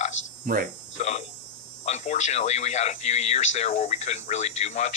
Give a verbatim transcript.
Right. So unfortunately, we had a few years there where we couldn't really do much.